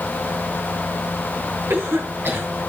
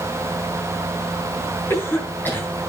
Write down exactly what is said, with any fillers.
(no speech)